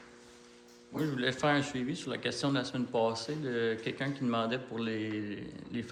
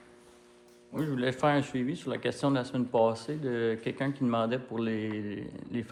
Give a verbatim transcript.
Moi, je voulais faire un suivi sur la question de la semaine passée de quelqu'un qui demandait pour les, les